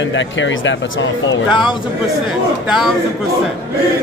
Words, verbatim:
that carries that baton forward. Thousand percent, thousand percent.